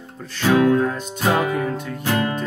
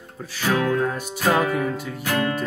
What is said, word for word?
But sure nice talking to you.